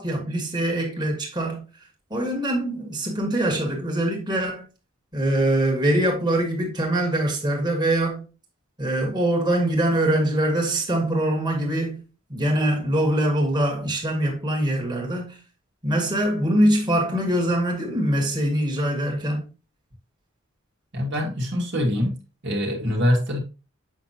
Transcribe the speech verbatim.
yap, listeye ekle, çıkar. O yönden sıkıntı yaşadık. Özellikle e, veri yapıları gibi temel derslerde veya e, oradan giden öğrencilerde sistem programlama gibi gene low level'da işlem yapılan yerlerde. Mesela bunun hiç farkını gözlemledin mi mesleğini icra ederken? Yani ben şunu söyleyeyim. E, üniversite